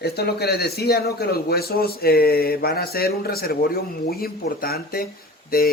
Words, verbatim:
Esto es lo que les decía, ¿no? Que los huesos eh, van a ser un reservorio muy importante de